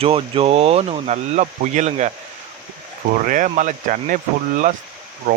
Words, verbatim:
Joe ஜோன்னு நல்ல புயலுங்க. ஒரே மழை. சென்னை ஃபுல்லாக